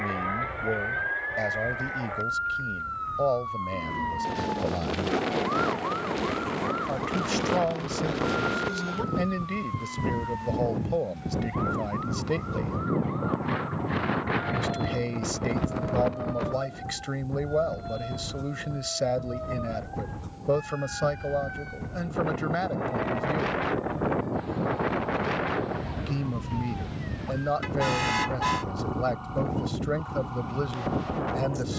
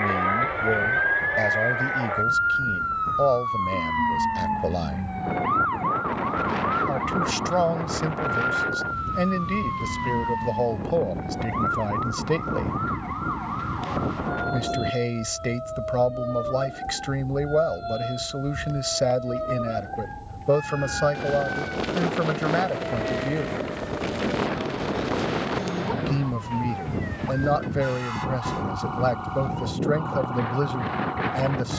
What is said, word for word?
green wool, as are the eagles keen. All the man was aquiline. Are two strong, simple verses, and indeed the spirit of the whole poem is dignified and stately. Mister Hayes states the problem of life extremely well, but his solution is sadly inadequate, both from a psychological and from a dramatic point of view. Scheme of meter, and not very impressive, as it lacked both the strength of the blizzard and the